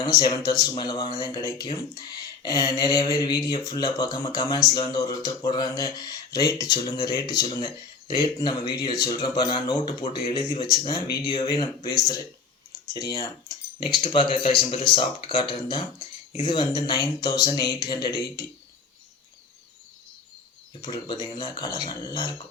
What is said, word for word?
Seven thousand மேலே வாங்கினதான் கிடைக்கும். நிறைய பேர் வீடியோ ஃபுல்லாக பார்க்காம கமெண்ட்ஸில் வந்து ஒரு ஒருத்தர் போடுறாங்க, ரேட்டு சொல்லுங்கள் ரேட்டு சொல்லுங்கள். ரேட்டு நம்ம வீடியோவில் சொல்கிறோம்ப்பா. நான் நோட்டு போட்டு எழுதி வச்சு தான் வீடியோவே நான் பேசுகிறேன், சரியா? நெக்ஸ்ட்டு பார்க்குற கலெக்ஷன் பார்த்து சாஃப்ட் காட்டன் தான். இது வந்து nine thousand eight hundred eighty. இப்படி இருக்கு பார்த்தீங்களா? கலர் நல்லாயிருக்கும்.